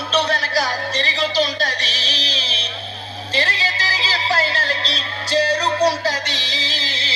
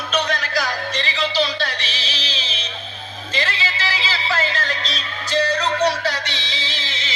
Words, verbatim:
గనక తిరుగుతుంటది, తిరిగి తిరిగి ఫైనల్ కి చేరుకుంటది.